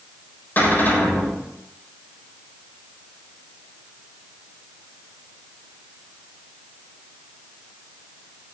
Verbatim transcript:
(no speech)